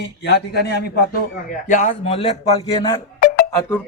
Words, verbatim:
या ठिकाणी आम्ही पाहतो की आज मोहल्ल्यात पालखी येणार, आतुर